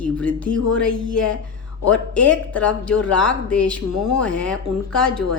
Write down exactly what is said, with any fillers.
की वृद्धि हो रही है और एक तरफ जो राग देश मोह है उनका जो